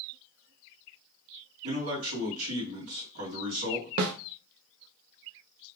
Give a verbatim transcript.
Intellectual achievements are the result